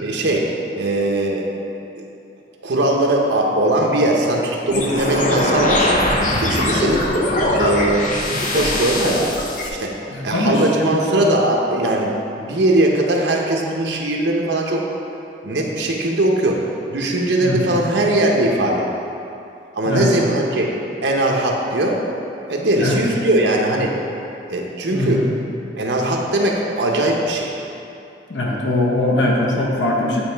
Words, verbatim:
Şey, e, kuralları olan bir yer. Sen tuttuğunu dinlemek mesela üçüncü işte Hallacı Mansur'a da yani bir yere kadar herkes bunun şiirlerini falan çok net bir şekilde okuyor. Düşüncelerini falan her yerde ifade ediyor. Ama ne zaman ki Enal Hak diyor, e, derisi yüzlüyor yani hani. E, çünkü Enal Hak demek acayip bir şey. Evet, o, o evet, çok farklı bir şey.